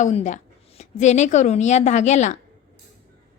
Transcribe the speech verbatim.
लावून द्या, जेणेकरून या धाग्याला